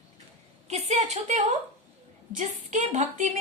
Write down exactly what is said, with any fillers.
किससे अछूते हो? जिसके भक्ति में